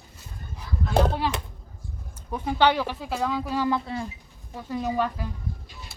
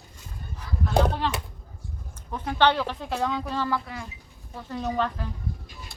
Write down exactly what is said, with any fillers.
Ayaw ko na. Post na tayo kasi kailangan ko na mag-post yung washing.